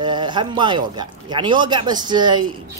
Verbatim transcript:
هم ما يوقع، يعني يوقع بس